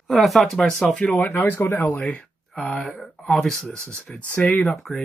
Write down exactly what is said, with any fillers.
And I thought to myself, you know what, now he's going to L A. Uh, obviously, this is an insane upgrade.